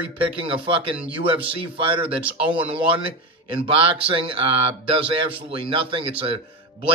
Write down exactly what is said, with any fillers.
picking a fucking U F C fighter that's oh and one in boxing uh, does absolutely nothing. It's a